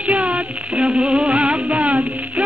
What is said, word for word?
क्या रहो आबाद।